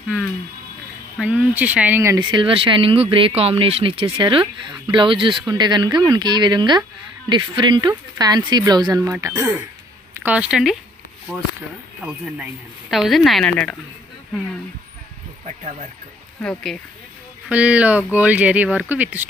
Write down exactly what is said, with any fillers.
మంచి షైనింగ్ అండి, silver shining grey combination ఇచ్చేసారు. బ్లౌజ్ చూసుకుంటే కనుక మనకి ఈ విధంగా డిఫరెంట్ ఫ్యాన్సీ బ్లౌజ్ అనమాట. కాస్ట్ అండి thousand nine hundred. Okay, full gold zari work with